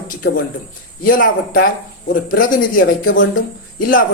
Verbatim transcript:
முயற்சிக்க வேண்டும். இயலாவிட்டால் ஒரு பிரதிநிதியை வைக்க வேண்டும். இல்லாவிட்டால்